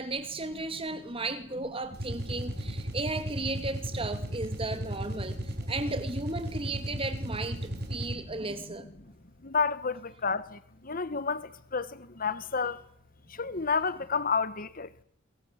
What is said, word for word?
The next generation might grow up thinking A I created stuff is the normal and human created it might feel lesser. That would be tragic. You know, humans expressing themselves should never become outdated.